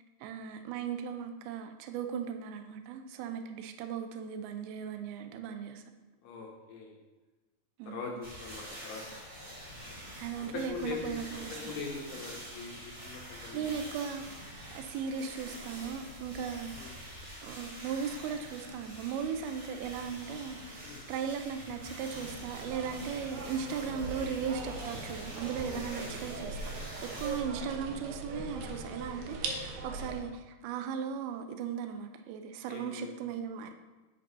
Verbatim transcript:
ఆహ్, మా ఇంట్లో మా అక్క చదువుకుంటున్నారనమాట. సో, ఆమెకి డిస్టర్బ్ అవుతుంది. బంద్ జెయి, బంద్ జెయి అంటే బంద్ చేశా. ఓకే. తర్వాత హ్మ్. జూసారనమాట తర్వాత. అది వరకు లేకుండా అంతకుముందేం పోయినప్పుడు అంతకుముందేం జూసారు మరి ఈ ఈ సినిమా సందర్భంగా? నేనెక్కువ సీరీస్ చూస్తాను. ఇంకా హ్మ్. ఆహ్, మూవీస్ కూడా చూస్తాను. మూవీస్ అంతే ఎలా అంటే హ్మ్. ట్రైలర్ నాకు నచ్చితే చూస్తా. లేదంటే ఇన్‌స్టాగ్రామ్‌లో రివ్యూస్ చెప్తారు చూడు. అందులో ఏదైనా నచ్చితే చూస్తా. ఎక్కువ ఇన్‌స్టాగ్రామ్ చూసిందే చూసా. ఎలా అంటే ఒకసారి 'ఆహాలో' ఇది ఉందనమాట. ఏది 'సర్వం ఏంటిది? శక్తిమయం' అని.